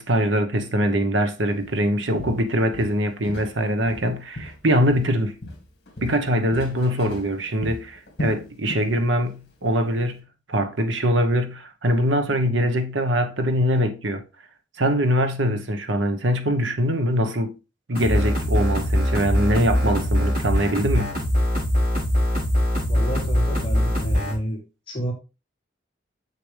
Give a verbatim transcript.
stajları teslim edeyim, dersleri bitireyim, işte okul bitirme tezini yapayım vesaire derken bir anda bitirdim. Birkaç aydır da bunu sorguluyorum. Şimdi evet, işe girmem olabilir, farklı bir şey olabilir. Hani bundan sonraki gelecekte hayatta beni ne bekliyor? Sen de üniversitedesin şu an. Hani sen hiç bunu düşündün mü? Nasıl bir gelecek olmalı senin için? Yani ne yapmalısın, bunu planlayabildin mi? Vallahi kanka ben yani şu an